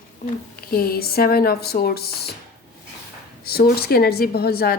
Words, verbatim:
Okay, seven of swords. Swords की energy बहुत ज़्यादा